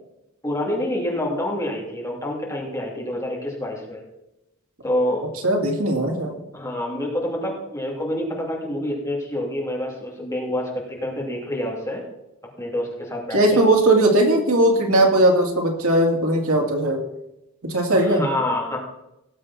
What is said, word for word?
पुरानी नहीं है, ये लॉकडाउन में आई थी, लॉकडाउन के टाइम पे आई थी, दो हज़ार इक्कीस बाईस में। तो अच्छा, देखी नहीं मैंने शायद। हाँ, मेरे को तो मतलब मेरे को भी नहीं पता था कि मूवी इतनी अच्छी होगी, मैं बस उस बेंग वॉच करते करते देख लिया उसे अपने दोस्त के साथ क्या बैठ के। इसमें वो स्टोरी होता है कि, कि वो किडनैप हो जाता है उसका बच्चा है, पता नहीं क्या होता है शायद, कुछ ऐसा है क्या? हाँ हाँ,